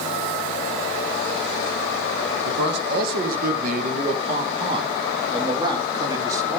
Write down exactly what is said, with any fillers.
The brush also is good made into a pom-pom, and the route cut into small